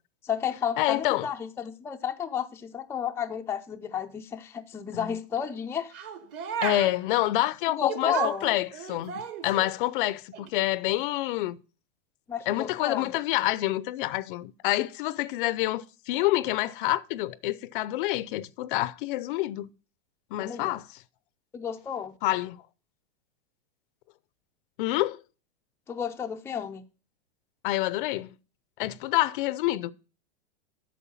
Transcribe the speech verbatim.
Só que aí fala É, cada então, bizarrice, eu disse, mano, será que eu vou assistir? Será que eu vou aguentar essas bizarrices, essas bizarrices todinhas? How dare! é, não, Dark é um pouco mais Gostou? complexo. É mais complexo, porque é bem. Mas É tu muita coisa, gostou? muita viagem, muita viagem. Aí, se você quiser ver um filme que é mais rápido, esse Cadu Lake, é tipo Dark resumido. Mais Amiga, fácil. tu gostou? Fale. Hum? Tu gostou do filme? Ah, eu adorei. É tipo Dark resumido.